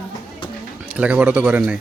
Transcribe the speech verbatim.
লেখাপড়া তো করেন নাই?